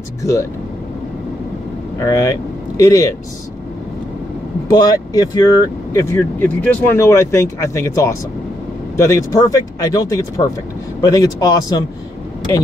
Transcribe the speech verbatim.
It's good. All right, it is. But if you're if you're if you just want to know what I think, I think it's awesome. Do I think it's perfect? I don't think it's perfect, but I think it's awesome.